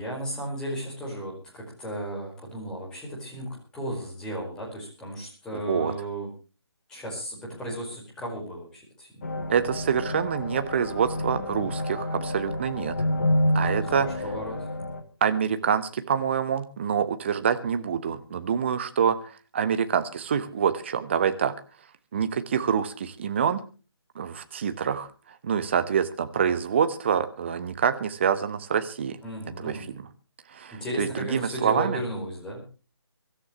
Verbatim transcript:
Я на самом деле щас тоже вот как-то подумал, а вообще этот фильм кто сделал, да? То есть потому Вот. что щас это производство кого было вообще этот фильм? Это совершенно не производство русских, абсолютно нет. А это Хороший поворот. американский, по-моему, но утверждать не буду. Но думаю, что американский. Суть вот в чём. Давай так. Никаких русских имён в титрах, ну и, соответственно, производство, э, никак не связано с Россией Мгм этого мгм. фильма. То Интересно, есть, как это другими всё дело словами обернулось, да?